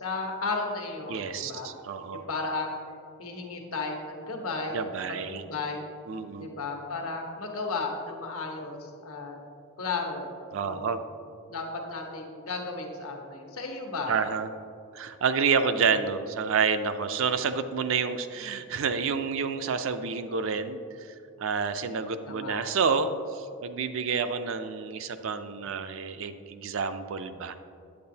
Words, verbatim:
Sa araw na iyon, 'di ba? Yes, Yung oo. parang hihingi tayo ng gabay, Gabay, patnubay, 'di mm. ba, para magawa ng maayos at klaro yung Oo. dapat nating gagawin sa araw na yun. Sa iyo ba? Uh-huh. Agree ako diyan 'no, sang-ayon ako. So, nasagot mo na yung yung yung sasabihin ko rin, ah, sinagot mo na. Tama. So, magbibigay ako ng isa pang, ah, e example ba.